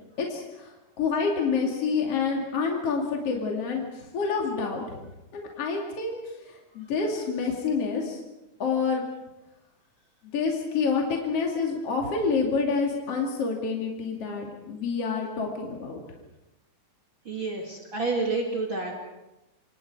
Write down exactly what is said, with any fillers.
It's quite messy and uncomfortable and full of doubt. And I think this messiness or this chaoticness is often labeled as uncertainty that we are talking about. Yes, I relate to that.